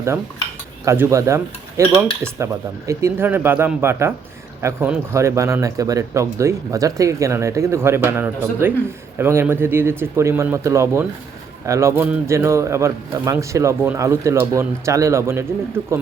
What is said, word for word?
বাদাম, কাজু বাদাম এবং পেস্তা বাদাম, এই তিন ধরনের বাদাম বাটা এখন ঘরে বানানো একেবারে টক দই, বাজার থেকে কেনা না, এটা কিন্তু ঘরে বানানো টক দই। এবং এর মধ্যে দিয়ে দিচ্ছি পরিমাণ মতো লবণ। লবণ যেন আবার মাংসে লবণ, আলুতে লবণ, চালে লবণ, এর জন্য একটু কম